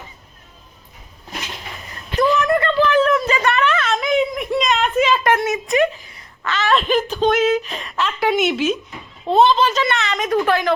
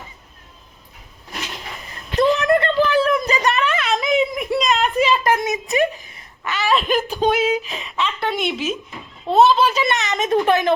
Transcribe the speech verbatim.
তুই অনুকে বললুম যে দাঁড়া আমি নিয়ে আসি একটা নিচ্ছি আর তুই একটা নিবি, ও বলছে না আমি দুটোই নেবো।